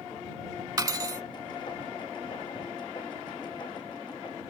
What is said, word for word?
(no speech)